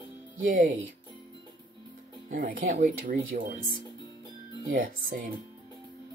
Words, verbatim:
Yay! Anyway, I can't wait to read yours. Yeah, same.